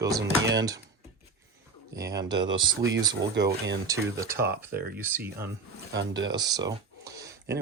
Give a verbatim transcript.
goes in the end, and uh, those sleeves will go into the top there you see un undis. So